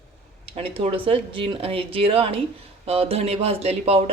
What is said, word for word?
आणि थोडंसं जिन हे जिरं आणि धणे भाजलेली पावडर